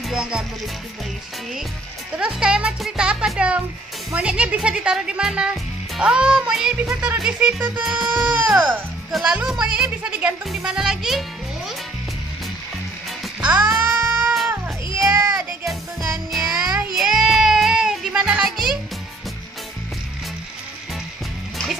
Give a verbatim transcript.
Dia nggak berisik-berisik. Terus kayak mah cerita apa dong? Monyetnya bisa ditaruh di mana? Oh, monyetnya bisa taruh di situ tuh. Lalu monyetnya bisa digantung di mana lagi? Oh, iya ada gantungannya. Yeay, di mana lagi?